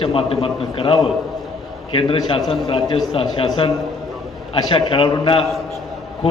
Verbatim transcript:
माध्यमातून करावं. केंद्र शासन राज्य शासन अशा खेळाडूंना